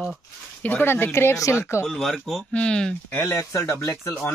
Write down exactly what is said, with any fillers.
ఇది కూడా అంతే crepe silk full work L XL double XL